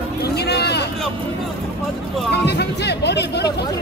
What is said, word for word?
상체 상체 머리 머리